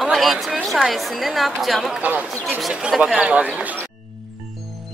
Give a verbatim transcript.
Ama eğitimim sayesinde ne yapacağımı ciddi bir şekilde karar verdim.